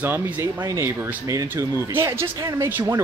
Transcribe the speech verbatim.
Zombies Ate My Neighbors made into a movie. Yeah, it just kind of makes you wonder